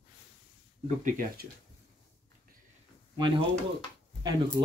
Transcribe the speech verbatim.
duplicate one how एमिक